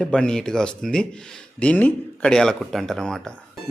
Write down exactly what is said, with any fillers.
బాగా నీట్గా వస్తుంది. దీన్ని కడియాల కుట్టు అంటారు అన్నమాట.